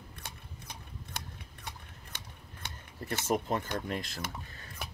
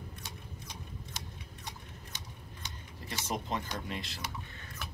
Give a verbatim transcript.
Like it's still pulling carbonation.